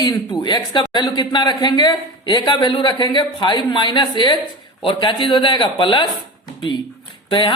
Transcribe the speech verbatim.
Into x का value कितना रखेंगे, ए का वैल्यू रखेंगे फाइव माइनस एच और क्या चीज हो जाएगा प्लस बी। तो यहाँ